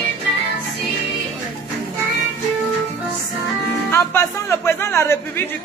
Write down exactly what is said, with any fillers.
En passant, le président de la République du